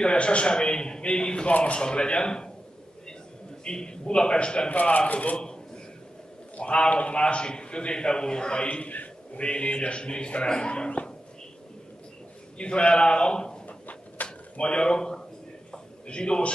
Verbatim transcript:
Az esemény még izgalmasabb legyen, itt Budapesten találkozott a három másik közép-európai vé négyes miniszterelnökkel. Izrael állam, magyarok, zsidóság,